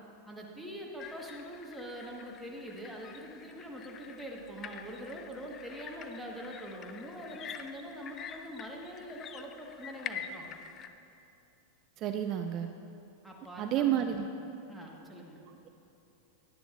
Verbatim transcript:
அந்த தீய தொட்டா சுடுன்னு சொ நமக்கு தெரியுது. அத திருப்பி திருப்பி நம்ம தொட்டுக்கிட்டே இருப்போமா, ஒரு தடவ தொடுவோம் தெரியாம ரெண்டாவது தடவ தொடுவோம். மூணாவது தடவ செஞ்சோம்னா நமக்கு வந்து மறைமுகமா ஏதோ குழப்பம் இருக்குன்னு தானேங்க அர்த்தம். சரிதாங்க. அப்ப அதே அந்த மாரி ஆ சொல்லுங்க.